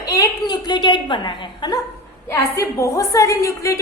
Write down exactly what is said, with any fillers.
एक न्यूक्लियोटाइड बना है है ना। ऐसे बहुत सारे न्यूक्लियोटाइड